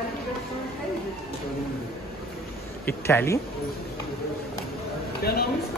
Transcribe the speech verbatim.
Italy. क्या नाम है?